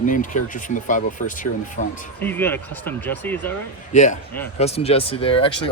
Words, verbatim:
Named characters from the five oh first here in the front. You've got a custom Jesse, is that right? Yeah, yeah. Custom Jesse there. Actually,